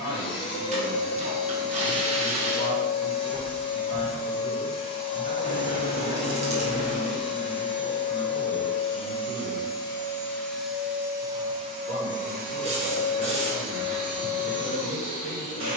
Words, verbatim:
Hi, so today we talk about comfort and comfortable. I have entered a very familiar place in a difficult another way, my bedroom. Well, my, my floor is like very ordinary. It's a basic thing,